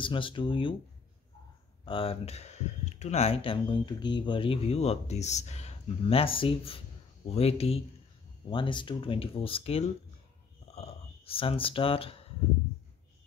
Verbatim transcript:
Christmas to you, and tonight I'm going to give a review of this massive weighty one is to twenty-four scale uh, Sunstar